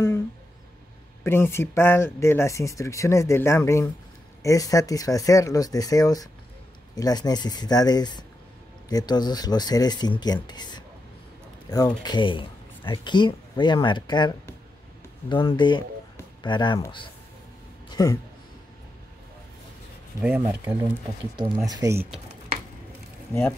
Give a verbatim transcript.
principal de las instrucciones de Lamrim es satisfacer los deseos y las necesidades de todos los seres sintientes. Ok, aquí voy a marcar donde paramos. Voy a marcarlo un poquito más feito. Me da